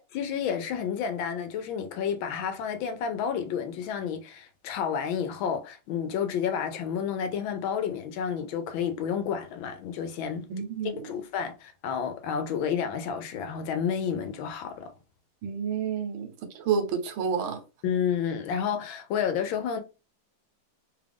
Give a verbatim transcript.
其实也是很简单的，就是你可以把它放在电饭煲里炖，就像你炒完以后，你就直接把它全部弄在电饭煲里面，这样你就可以不用管了嘛，你就先定煮饭，然后然后煮个一两个小时，然后再焖一焖就好了。嗯，不错不错。嗯，然后我有的时候会用